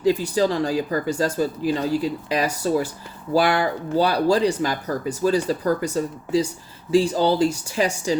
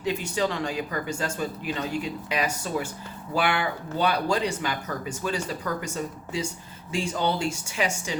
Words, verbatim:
if you still don't know your purpose, that's what, you know, you can ask Source, why, why, what is my purpose? What is the purpose of this, these, all these tests and